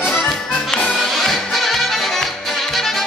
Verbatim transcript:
(no speech)